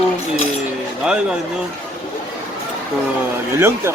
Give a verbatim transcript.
이 나이가 있는 그 연령대가